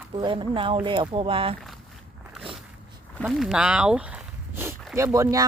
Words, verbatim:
เปลือยมันเน่าแล้วเพราะว่ามันหนาวเดี๋ยวบนยา